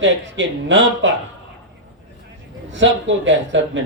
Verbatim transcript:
tax के नाम पर सबको दहशत में